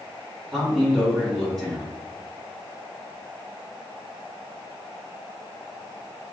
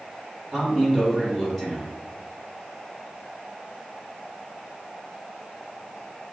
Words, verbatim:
Tom leaned over and looked down.